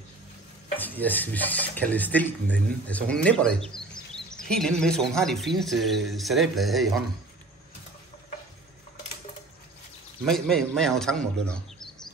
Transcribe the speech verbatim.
Jeg kalder det stilken inde. Altså hun nipper det helt inde med, så hun har de fineste salatblade her i hånden. Med, med, med af tangenmåblødder.